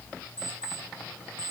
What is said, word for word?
(no speech)